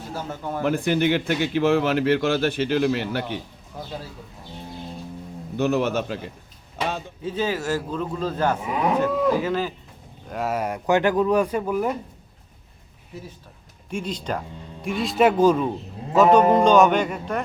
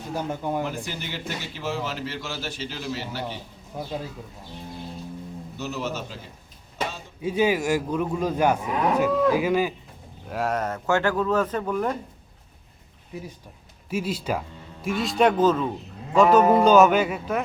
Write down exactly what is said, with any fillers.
মানে সিন্ডিকেট থেকে কিভাবে মানে বের করা যায় সেটা হলো মেন নাকি? ধন্যবাদ আপনাকে। এই যে গরুগুলো যা আছে বুঝছেন, এখানে কয়টা গরু আছে বললেন? তিরিশটা। তিরিশটা তিরিশটা গরু কত মূল্য হবে এক একটা?